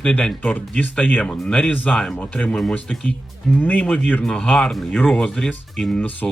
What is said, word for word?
День торт дістаємо, нарізаємо, отримуємо ось такий неймовірно гарний розріз і насолоджуємося.